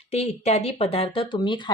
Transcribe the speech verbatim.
ते इत्यादी पदार्थ तुम्ही खा